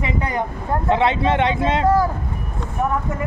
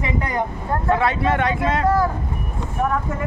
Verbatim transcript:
right में right में sir आपके